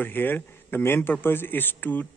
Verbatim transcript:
Here the main purpose is to